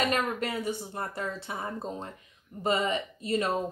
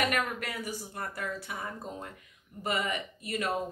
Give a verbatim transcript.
I've never been. This is my third time going. But, you know,